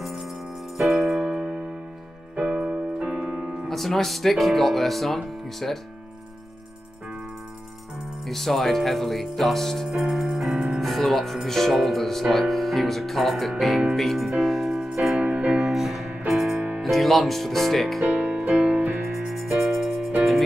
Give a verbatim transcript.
That's a nice stick you got there, son, he said. He sighed heavily. Dust flew up from his shoulders like he was a carpet being beaten. And he lunged for the stick.